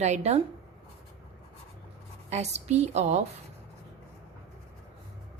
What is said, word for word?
write down S P of